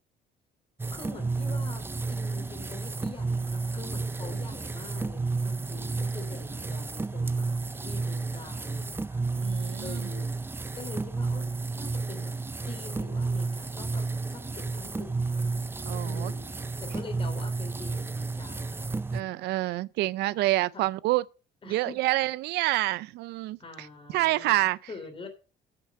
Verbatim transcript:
คือเหมือนที่ว่าซีนจริงๆมันไม่เกี่ยวนะคือเหมือนเขาใหญ่มากเลยก็คือเป็นแรงคนที่มีดาวเออก็เลยคิดว่าน่าจะเป็นจีนหรือว่าอเมริกาก็แบบชอบเสียงตึงอ๋อแต่ก็เลยเดาว่าเป็นจีนหรืออเมริกาเออเออเก่งมากเลยอ่ะความรู้เยอะแยะเลยนะเนี่ยอืมอ่าใช่ค่ะเขินแล้ว